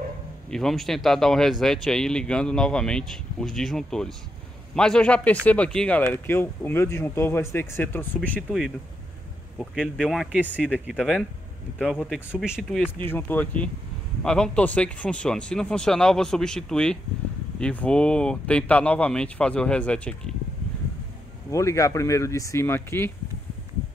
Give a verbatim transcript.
E vamos tentar dar um reset aí, ligando novamente os disjuntores. Mas eu já percebo aqui, galera, que eu, o meu disjuntor vai ter que ser substituído, porque ele deu uma aquecida aqui, tá vendo? Então eu vou ter que substituir esse disjuntor aqui. Mas vamos torcer que funcione. Se não funcionar, eu vou substituir e vou tentar novamente fazer o reset aqui. Vou ligar primeiro de cima aqui.